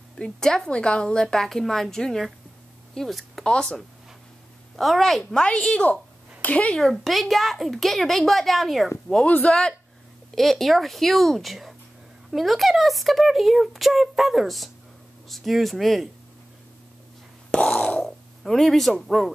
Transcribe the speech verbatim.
We definitely gotta let back in Mime Junior He was awesome. All right, Mighty Eagle, get your big guy, get your big butt down here. What was that? It, you're huge. I mean, look at us compared to your giant feathers. Excuse me. Don't need to be so rude.